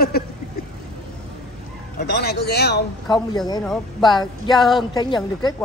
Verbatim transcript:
Rồi tối nay có ghé không? Không bao giờ ghé nữa. Bà Gia Hơn sẽ nhận được kết quả.